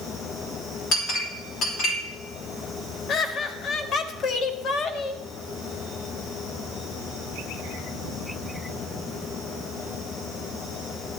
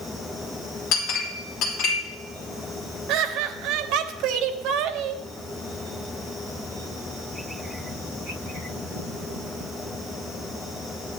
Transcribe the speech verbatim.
That's pretty funny.